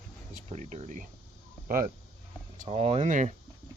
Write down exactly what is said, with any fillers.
is pretty dirty, but it's all in there.